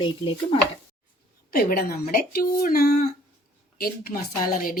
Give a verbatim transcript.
പ്ലേറ്റിലേക്ക് മാറ്റാം. അപ്പോൾ ഇവിടെ നമ്മുടെ ട്യൂണ എഗ് മസാല റെഡി